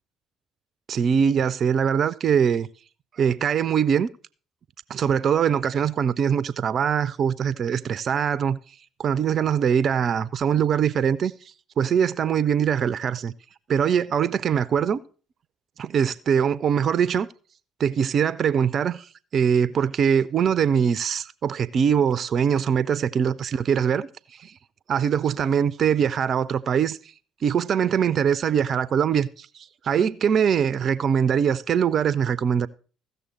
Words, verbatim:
Sí, ya sé, la verdad que eh, cae muy bien, sobre todo en ocasiones cuando tienes mucho trabajo, estás este- estresado, cuando tienes ganas de ir a, pues, a un lugar diferente, pues sí, está muy bien ir a relajarse. Pero oye, ahorita que me acuerdo, este, o, o mejor dicho, te quisiera preguntar, eh, porque uno de mis objetivos, sueños o metas, si aquí lo, si lo quieres ver, ha sido justamente viajar a otro país y justamente me interesa viajar a Colombia. Ahí, ¿qué me recomendarías? ¿Qué lugares me recomendarías?